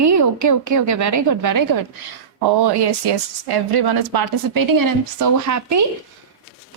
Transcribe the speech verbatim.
Okay, okay, okay. Very good, very good. Oh, yes, yes. Everyone is participating and I'm so happy.